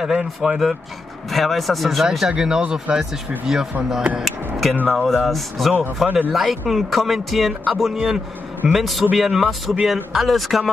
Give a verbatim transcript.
erwähnen, Freunde. Wer weiß das sonst nicht. Ihr seid ja genauso fleißig wie wir, von daher. Genau das. So, Freunde, liken, kommentieren, abonnieren, menstruieren, masturbieren, alles kann man.